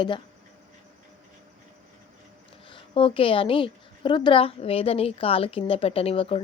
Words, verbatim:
వేద ఓకే అని రుద్ర వేదని కాలు కింద పెట్టనివ్వకుండా